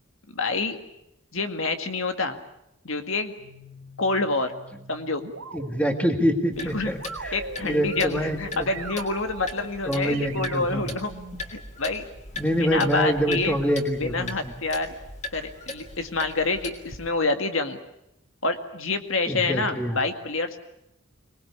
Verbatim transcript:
भाई ये मैच नहीं होता, जो होती है कोल्ड वॉर, समझो। एग्जैक्टली बिल्कुल exactly. एक ये ठंडी तो भाई जंग। अगर नहीं बोलूंगा तो मतलब नहीं सोचेगा स्ट्रांगली कि एग्री कोल्ड वॉर करता बोल हूँ। रहा हूँ भाई। नहीं नहीं भाई, बिना मैं बात एकदम किए, स्ट्रांगली एग्री बिना करता हूँ इसमें। हथियार करे, इस्तेमाल करे, ये- इसमें हो जाती है जंग। और ये प्रेशर है ना एग्जैक्टली भाई, प्लेयर्स